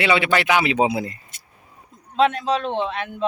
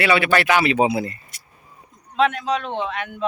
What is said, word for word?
นี่เราจะไปตามอยู่บ่มื้อนี้บ่บ่รู้อัน